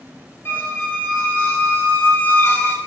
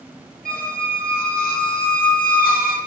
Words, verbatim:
(no speech)